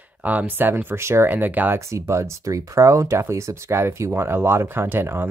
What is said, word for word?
um, seven for sure, and the Galaxy Buds three Pro. Definitely subscribe if you want a lot of content on